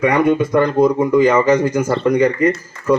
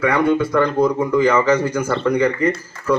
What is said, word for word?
ప్రేమ చూపిస్తారని కోరుకుంటూ ఈ అవకాశం ఇచ్చిన సర్పంచ్ గారికి